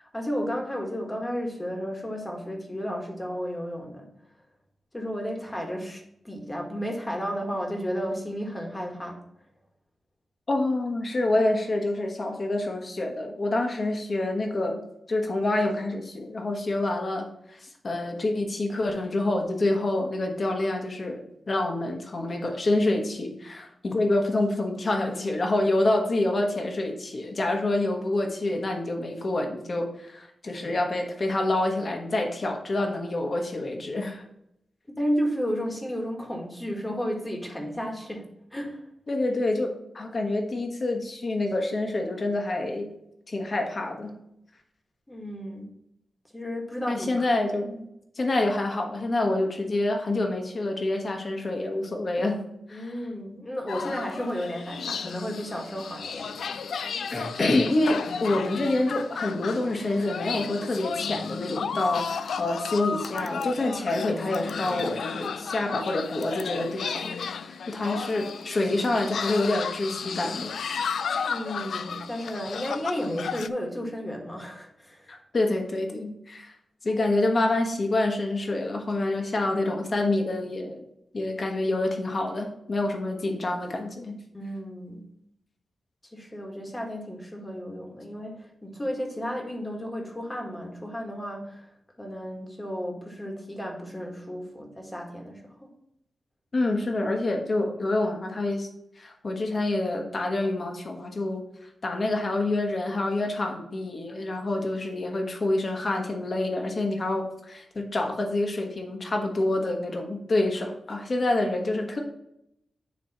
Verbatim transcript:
而且我刚开，我记得我刚开始学的时候，是我小学体育老师教我游泳的，就是我得踩着底下，没踩到的话，我就觉得我心里很害怕。哦，是我也是，就是小学的时候学的。我当时学那个就是从蛙泳开始学，然后学完了，呃，G B 七课程之后，就最后那个教练就是让我们从那个深水区一个一个扑通扑通跳下去，然后游到自己游到浅水区。假如说游不过去，那你就没过，你就就是要被被他捞起来，你再跳，直到能游过去为止。但是就是有一种心里有一种恐惧，说会不会自己沉下去。对对对，就啊，感觉第一次去那个深水，就真的还挺害怕的。嗯，其实不知道但现在就现在就还好了，现在我就直接很久没去了，直接下深水也无所谓了。嗯，那我现在还是会有点害怕，可能会比小时候好一点。因为我们这边就很多都是深水，没有说特别浅的那种到呃胸以下的，就算潜水它也是到我就是下巴或者脖子这个地方，就它还是水一上来就还是有点窒息感的。嗯，但是呢，应该应该也没事，因为有救生员嘛。对对对对，所以感觉就慢慢习惯深水了，后面就下到那种三米的也也感觉游的挺好的，没有什么紧张的感觉。嗯，其实我觉得夏天挺适合游泳的，因为你做一些其他的运动就会出汗嘛，出汗的话可能就不是体感不是很舒服，在夏天的时候。嗯，是的，而且就游泳的话，它也，我之前也打点羽毛球嘛，就打那个还要约人，还要约场地，然后就是也会出一身汗，挺累的，而且你还要就找和自己水平差不多的那种对手啊。现在的人就是特